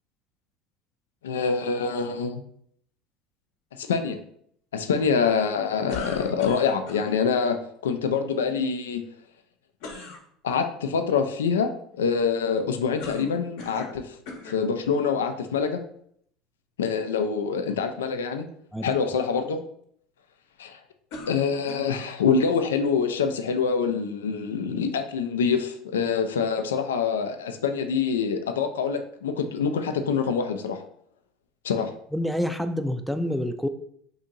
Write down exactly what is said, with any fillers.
آه، اسبانيا. اسبانيا آه، رائعه يعني. انا كنت برضو بقالي قعدت فتره فيها، آه، اسبوعين تقريبا. قعدت في في برشلونه وقعدت في ملقا. آه، لو انت عارف ملقا يعني. عارف حلوه طبعا. بصراحه برضو. آه، والجو حلو والشمس حلوه والاكل نظيف. آه، فبصراحه اسبانيا دي اتوقع اقول لك ممكن ممكن حتى تكون رقم واحد بصراحه. بصراحه. قول لي اي حد مهتم بالكوره